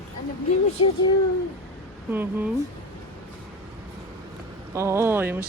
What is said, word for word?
Yumuşacık. Hı hı. Oo yumuşacık.